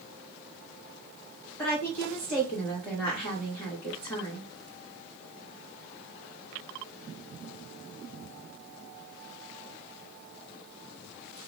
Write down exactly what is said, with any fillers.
But I think you're mistaken about their not having had a good time.